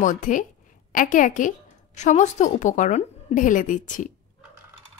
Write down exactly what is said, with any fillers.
মধ্যে একে একে সমস্ত উপকরণ ঢেলে দিচ্ছি।